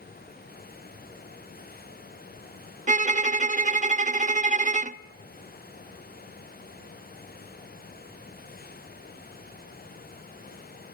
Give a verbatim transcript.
(no speech)